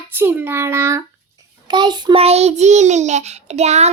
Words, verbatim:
ചിന്നാള guys മൈജിയിലില്ലേ രാവിലെ